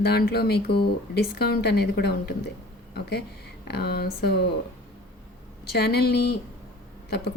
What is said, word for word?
దాంట్లో మీకు డిస్కౌంట్ అనేది కూడా ఉంటుంది. ఓకే, సో ఛానల్ని తప్పకుండా